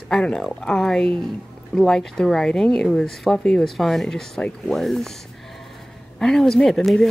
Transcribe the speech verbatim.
I don't know, I liked the writing. It was fluffy, it was fun, it just like was, I don't know, it was mid, but maybe